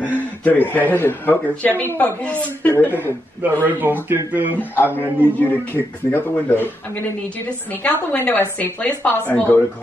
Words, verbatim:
Jimmy, pay attention. Focus. Jimmy, focus. Pay attention. That Red Bull's kicked in. I'm gonna need you to kick, sneak out the window. I'm gonna need you to sneak out the window as safely as possible. And go to